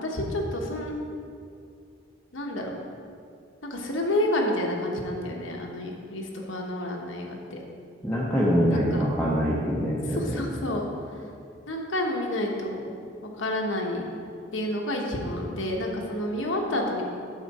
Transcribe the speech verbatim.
私ちょっとそんなんだろう、なんかスルメ映画みたいな感じなんだよね、あのクリストファー・ノーランの映画って。何回も見ないとわなんか、かんないっていうやつだそうよね。そうそう、何回も見ないとわからないっていうのが一番で、なんかその見終わった後に